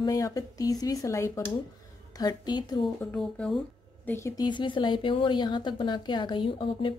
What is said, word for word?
मैं यहाँ पे तीसवीं सिलाई पर हूँ, थर्टी रो पे हूँ। देखिए तीसवीं सिलाई पे हूँ और यहाँ तक बना के आ गई हूँ। अब अपने